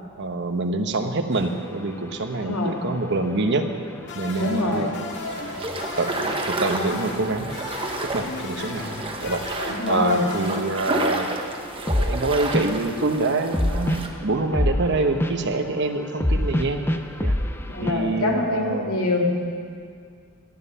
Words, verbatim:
ờ, mình nên sống hết mình, bởi vì cuộc sống này Đúng rồi, chỉ có một lần duy nhất. Mình nên đúng rồi. tập thực tập để mình cố gắng hết mình cuộc sống này. Dạ vâng. À, thì à, em cảm ơn chị Phương đã buổi hôm nay đến tới đây và chia sẻ cho em những thông tin này nha. Dạ. Thì Cảm ơn em rất nhiều.